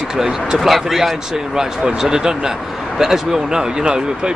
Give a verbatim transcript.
basically to play for the A N C and raise funds, and they've done that. But as we all know, you know, there were people